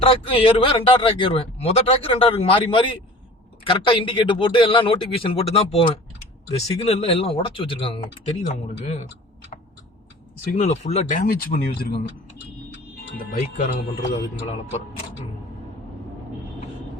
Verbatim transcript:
ட்ராக்கும் ஏறுவேன், ரெண்டாவது ட்ராக் ஏறுவேன். மொதல் ட்ராக்கு ரெண்டாவது ட்ராக் மாறி மாறி கரெக்டாக இண்டிகேட்டர் போட்டு எல்லாம் நோட்டிஃபிகேஷன் போட்டு தான் போவேன். இந்த சிக்னலில் எல்லாம் உடச்சி வச்சுருக்காங்க, தெரியுதா உங்களுக்கு? சிக்னலை ஃபுல்லாக டேமேஜ் பண்ணி வச்சுருக்காங்க. இந்த பைக்காரங்க பண்ணுறது அதுக்கு மேலே அளப்பர்.